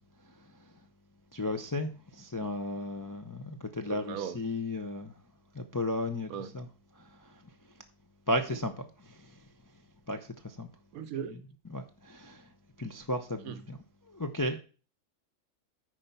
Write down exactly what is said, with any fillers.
Tu vois où c'est? C'est euh, à côté de la Ah non. Russie, euh, la Pologne, tout Ouais. ça. Paraît que c'est sympa. Paraît que c'est très sympa. Ok. Et, ouais. Et puis le soir, ça bouge Hmm. bien. Ok.